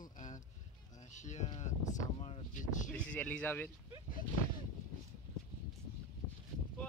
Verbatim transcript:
Uh, uh, here, Samar Beach. This is Elizabeth.